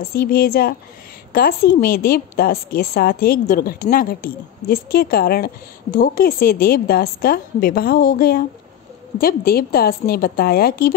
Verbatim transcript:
काशी भेजा। काशी में देवदास के साथ एक दुर्घटना घटी, जिसके कारण धोखे से देवदास का विवाह हो गया। जब देवदास ने बताया कि